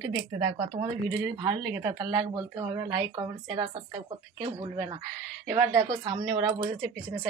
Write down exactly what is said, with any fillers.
দেখতে থাকো। তোমাদের ভিডিও যদি ভালো লেগে থাকে তাহলে লাইক বলতে হবে, লাইক কমেন্ট শেয়ার আর সাবস্ক্রাইব করতে কেউ ভুলবে না। এবার দেখো সামনে ওরা বসেছে, পিছনে